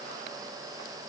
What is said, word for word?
(no speech)